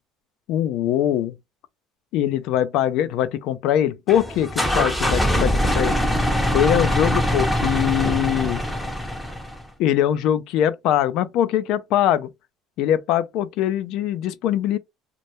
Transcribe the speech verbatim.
Um WoW, ele tu vai pagar, tu vai ter que comprar ele. Por que que tu vai, tu vai, tu vai ter que comprar ele? Ele é um jogo, pô, que ele é um jogo que é pago. Mas por que que é pago? Ele é pago porque ele de- disponibiliza.